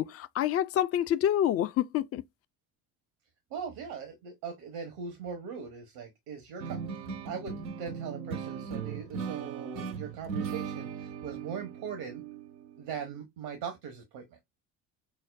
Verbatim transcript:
I had something to do. Well, yeah. Okay, then who's more rude? It's like, is your com- I would then tell the person, so the, so your conversation was more important than my doctor's appointment.